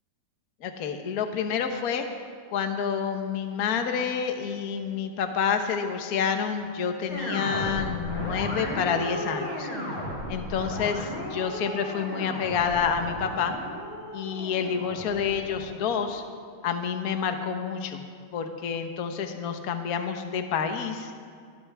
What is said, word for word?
Okey, lo primero fue cuando mi madre y mi papá se divorciaron, yo tenía nueve para diez años. Entonces, yo siempre fui muy apegada a mi papá y el divorcio de ellos dos a mí me marcó mucho, porque entonces nos cambiamos de país